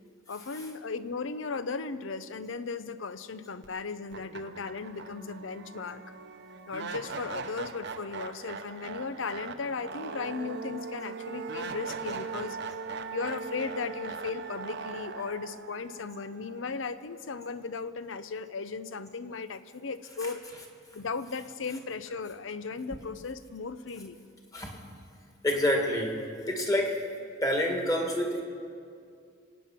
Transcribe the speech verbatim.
often uh, ignoring your other interest. And then there's the constant comparison that your talent becomes a benchmark, not just for others but for yourself. And when you are talented, I think trying new things can actually feel risky because you are afraid that you'll fail publicly or disappoint someone. Meanwhile, I think someone without a natural edge in something might actually explore without that same pressure, enjoying the process more freely. Exactly. It's like talent comes with